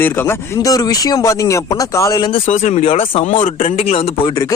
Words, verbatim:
இருக்காங்க. இந்த ஒரு விஷயம் பாத்தீங்க அப்படின்னா காலையில இருந்து சோசியல் மீடியாவில் செம்ம ஒரு ட்ரெண்டிங்ல வந்து போயிட்டு இருக்கு.